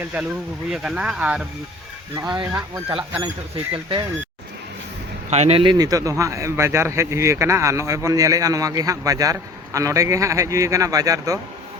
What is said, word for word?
चालू हुई करना और नॉय हाँ बन चला नित साइकेल ते फाइनली नित हाँ बाजार हेज हुई करना और नॉय बन नेले हाँ बाजार और नोडे गे हाँ हेज हुई करना बाजार दो